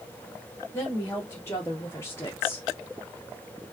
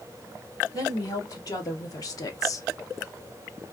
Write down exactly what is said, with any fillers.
Then we helped each other with our sticks.